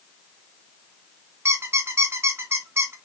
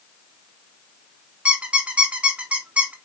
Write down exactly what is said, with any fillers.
(no speech)